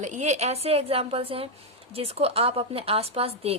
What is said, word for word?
ये ऐसे एग्जाम्पल्स हैं जिसको आप अपने आसपास देख